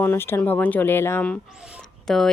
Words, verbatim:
অনুষ্ঠান ভবন চলে এলাম। তো